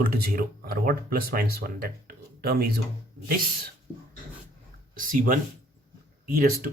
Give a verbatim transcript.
equal to zero, or what, plus minus one. That term is this C one e raised to